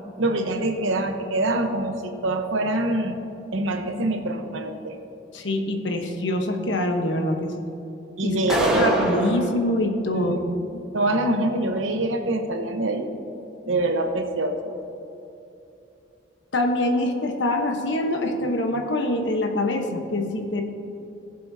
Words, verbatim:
lo brillante que quedaban, que quedaban como si todas fueran esmalte semipermanente. Sí, y preciosas quedaron, de verdad que sí. Y se quedaron buenísimo y todo. Todas las uñas que yo veía era que salían de ahí, de verdad preciosas. También este, estaban haciendo este broma con en la cabeza, que si te